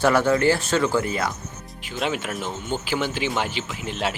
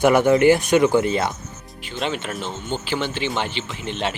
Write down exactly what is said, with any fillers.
चला तर व्हिडिओ सुरू करूया। शिवराय मित्रांनो, मुख्यमंत्री माझी बहीण लाडकी